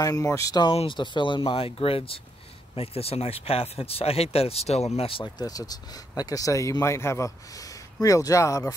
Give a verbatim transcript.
Find more stones to fill in my grids, make this a nice path. It's, I hate that it's still a mess like this. It's like I say, you might have a real job, a